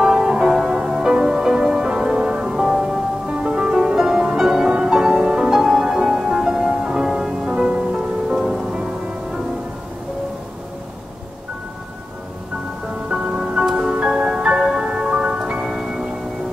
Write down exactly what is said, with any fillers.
(no speech)